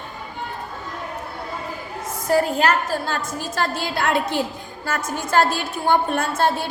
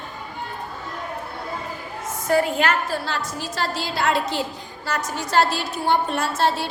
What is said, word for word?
Sir ह्यात नाचणीचा देठ अडकेल. नाचणीचा देठ किंवा फुलांचा देठ